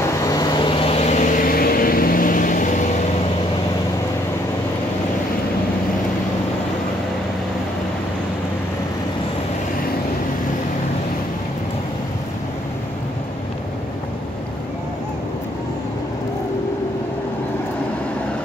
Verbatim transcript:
(no speech)